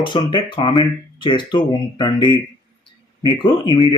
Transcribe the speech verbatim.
doubts ఉంటే comment చేస్తూ ఉండండి, మీకు ఇమీడియట్